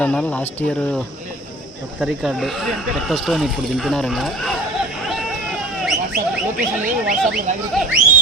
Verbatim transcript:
Last year కొత్త record, కొత్త stone ఇప్పుడు దింపినారంగా.